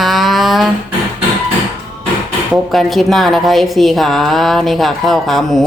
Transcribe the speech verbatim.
พบกันคลิปหน้านะคะ เอฟ ซี ค่ะนี่ค่ะข้าวขาหมู